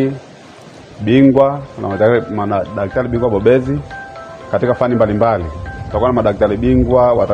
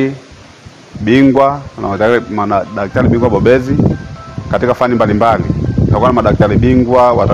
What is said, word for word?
bingwa na madaktari bingwa bobezi katika fani mbalimbali. Tutakuwa na madaktari bingwa